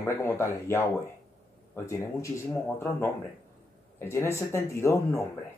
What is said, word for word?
El nombre como tal es Yahweh, pues tiene muchísimos otros nombres. Él tiene setenta y dos nombres.